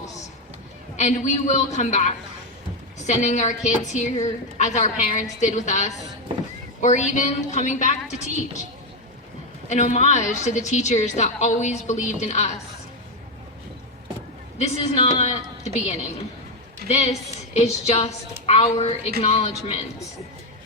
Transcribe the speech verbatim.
And we will come back, sending our kids here as our parents did with us, or even coming back to teach. An homage to the teachers that always believed in us. This is not the beginning. This is just our acknowledgement